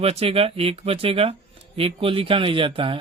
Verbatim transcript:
बचेगा, एक बचेगा, एक को लिखा नहीं जाता है।